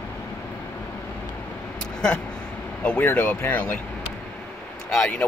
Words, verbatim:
A weirdo, apparently. Uh, you know